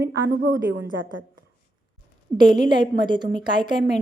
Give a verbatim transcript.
अनुभव देऊन जातात. डेली लाईफमध्ये तुम्ही काय काय मेंटेन